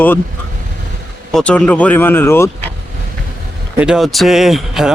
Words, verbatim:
রোদ, প্রচণ্ড পরিমাণে রোদ। এটা হচ্ছে